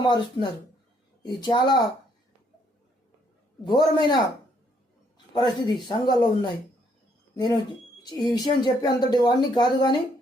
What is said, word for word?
మారుస్తున్నారు. ఇది చాలా ఘోరమైన పరిస్థితి సంఘాల్లో ఉన్నాయి. నేను ఈ విషయం చెప్పే అంతటి వాడిని కాదు, కానీ